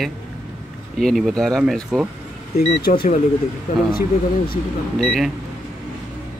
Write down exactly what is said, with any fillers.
ये नहीं बता रहा मैं इसको। एक चौथे वाले को देखें, पहले उसी पे करें, उसी पे करें। देखें